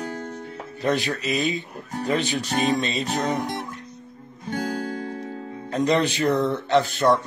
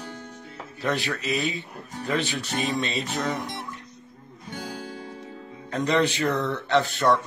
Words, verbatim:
There's your E. There's your G major. And there's your F sharp